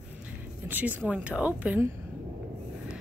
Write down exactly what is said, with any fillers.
And she's going to open